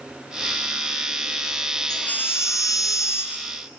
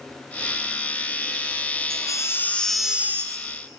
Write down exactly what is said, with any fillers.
(no speech)